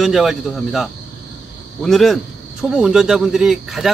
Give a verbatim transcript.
운전자활 지도사입니다. 오늘은 초보 운전자분들이 가장